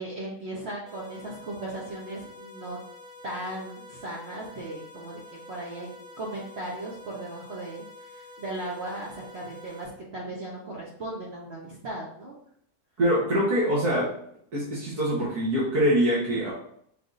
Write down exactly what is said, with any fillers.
empiezan con esas conversaciones no tan sanas, de como de que por ahí hay comentarios por debajo de, del agua acerca de temas que tal vez ya no corresponden a una amistad, ¿no? Pero creo que, o sea, es, es chistoso porque yo creería que